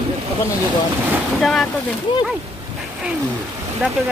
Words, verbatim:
Apa nih, Bang? Jangan tuh deh. Dapat